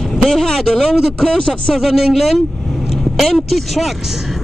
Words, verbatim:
They had, all over the coast of southern England, empty trucks